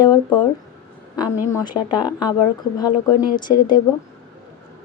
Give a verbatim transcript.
দেওয়ার পর আমি মশলাটা আবার খুব ভালো করে নেড়ে ছেড়ে দেব।